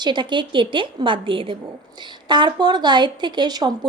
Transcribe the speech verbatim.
সেটাকে কেটে বাদ দিয়ে দেব। তারপর গায়ের থেকে সম্পূর্ণ